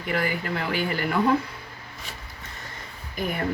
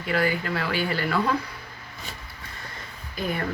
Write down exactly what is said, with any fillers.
quiero dirigirme hoy es el enojo. Eh,